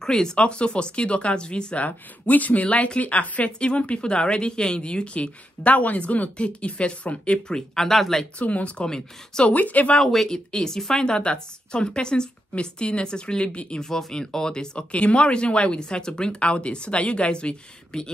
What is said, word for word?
increase also for skilled workers visa, which may likely affect even people that are already here in the U K. That one is going to take effect from April, and that's like two months coming. So whichever way it is, you find out that some persons may still necessarily be involved in all this. Okay, the more reason why we decide to bring out this, so that you guys will be